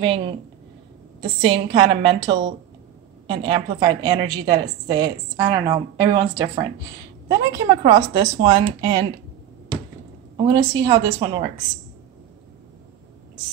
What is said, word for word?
having the same kind of mental and amplified energy that it says. I don't know. Everyone's different. Then I came across this one, and I'm going to see how this one works.